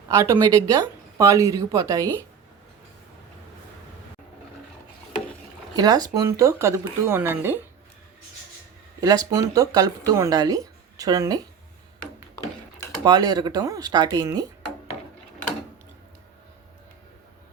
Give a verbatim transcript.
ఆటోమేటిక్గా పాలు ఇరిగిపోతాయి. ఇలా స్పూన్తో కదుపుతూ ఉండండి. ఇలా స్పూన్తో కలుపుతూ ఉండాలి. చూడండి, పాలు ఇరగటం స్టార్ట్ అయింది.